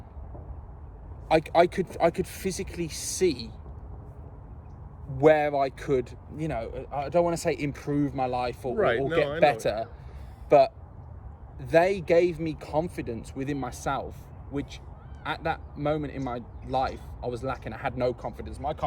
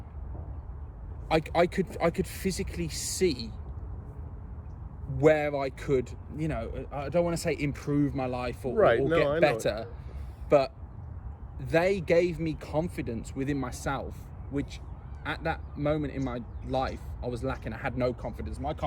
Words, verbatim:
I, I could I could physically see where I could, you know, I don't want to say improve my life or, right. or no, get I better, know. But they gave me confidence within myself, which at that moment in my life I was lacking. I had no confidence. My confidence